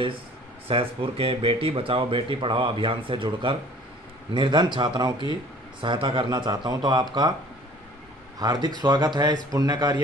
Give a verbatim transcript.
सहसपुर के बेटी बचाओ बेटी पढ़ाओ अभियान से जुड़कर निर्धन छात्राओं की सहायता करना चाहता हूं, तो आपका हार्दिक स्वागत है इस पुण्य कार्य